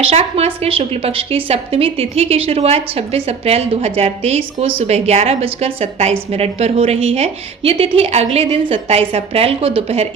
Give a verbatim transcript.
वैशाख मास के शुक्ल पक्ष की सप्तमी तिथि की शुरुआत छब्बीस अप्रैल दो हज़ार तेईस को सुबह ग्यारह बजकर सत्ताईस मिनट पर हो रही है। ये तिथि अगले दिन सत्ताईस अप्रैल को दोपहर